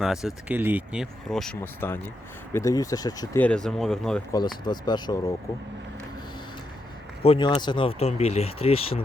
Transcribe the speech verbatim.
таке літні, в хорошому стані. Віддаються ще чотири зимових нових колеса двадцять першого року. По нюансах на автомобілі. Тріщин